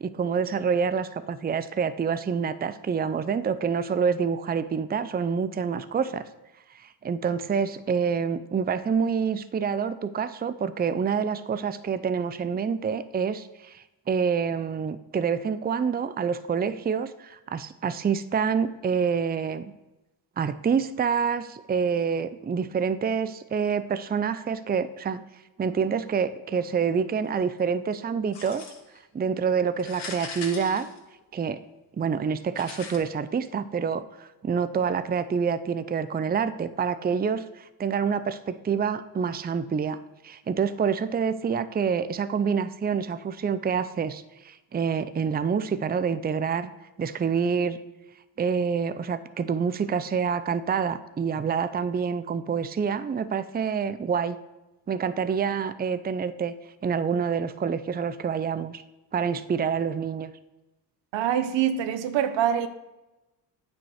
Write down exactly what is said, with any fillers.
y cómo desarrollar las capacidades creativas innatas que llevamos dentro, que no solo es dibujar y pintar, son muchas más cosas. Entonces, eh, me parece muy inspirador tu caso, porque una de las cosas que tenemos en mente es eh, que de vez en cuando a los colegios as asistan eh, artistas, eh, diferentes eh, personajes que, o sea, ¿me entiendes? Que, que se dediquen a diferentes ámbitos dentro de lo que es la creatividad, que, bueno, en este caso tú eres artista, pero no toda la creatividad tiene que ver con el arte, para que ellos tengan una perspectiva más amplia. Entonces, por eso te decía que esa combinación, esa fusión que haces eh, en la música, ¿no? De integrar, de escribir, eh, o sea, que tu música sea cantada y hablada también con poesía, me parece guay. Me encantaría eh, tenerte en alguno de los colegios a los que vayamos para inspirar a los niños. Ay, sí, estaría súper padre.